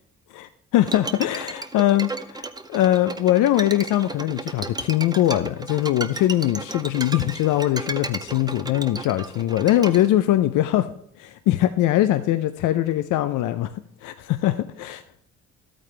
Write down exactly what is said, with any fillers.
嗯，呃，我认为这个项目可能你至少是听过的，就是我不确定你是不是一定知道或者是不是很清楚，但是你至少是听过。但是我觉得就是说你不要，你还你还是想坚持猜出这个项目来吗？